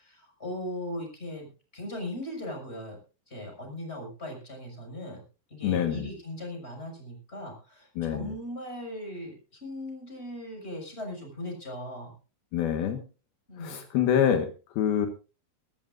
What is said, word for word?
어 이렇게 굉장히 힘들더라고요. 이제 언니나 오빠 입장에서는 이게 네네. 일이 굉장히 많아지니까 네네. 정말 힘들게 시간을 좀 보냈죠. 네. 음. 근데 그